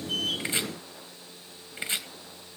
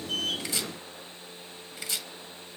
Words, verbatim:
(no speech)